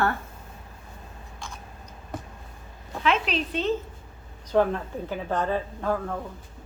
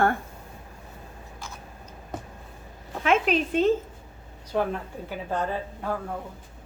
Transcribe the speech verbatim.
Hi, Gracie. So I'm not thinking about it. I don't know.